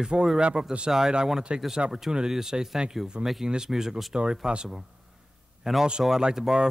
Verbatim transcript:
Before we wrap up the side, I want to take this opportunity to say thank you for making this musical story possible. And also, I'd like to borrow